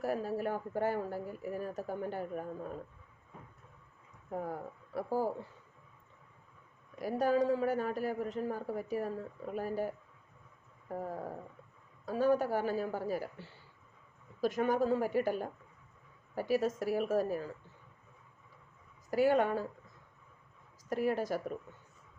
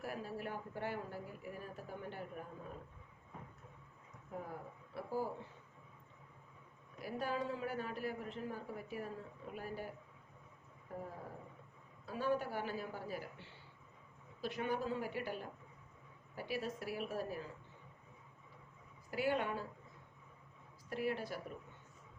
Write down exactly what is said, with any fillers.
എന്തെങ്കിലും അഭിപ്രായം ഉണ്ടെങ്കിൽ ഇതിനകത്ത് കമൻ്റായിട്ട് ഇടാവുന്നതാണ്. അപ്പോൾ എന്താണ് നമ്മുടെ നാട്ടിലെ പുരുഷന്മാർക്ക് പറ്റിയതെന്ന് ഉള്ളതിൻ്റെ ഒന്നാമത്തെ കാരണം ഞാൻ പറഞ്ഞുതരാം. പുരുഷന്മാർക്കൊന്നും പറ്റിയിട്ടല്ല, പറ്റിയത് സ്ത്രീകൾക്ക് തന്നെയാണ്. സ്ത്രീകളാണ് സ്ത്രീയുടെ ശത്രു.